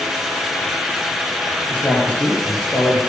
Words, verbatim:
Ciao a tutti,